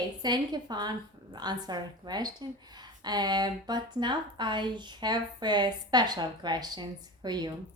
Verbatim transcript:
Thank you for answering question. Uh, but now I have uh, special questions for you.